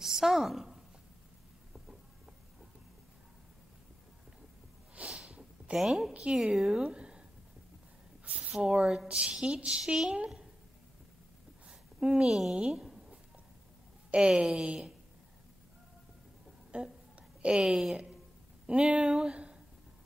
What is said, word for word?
song. Thank you for teaching me a, a new